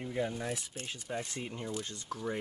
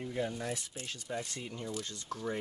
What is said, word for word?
We got a nice spacious back seat in here, which is great.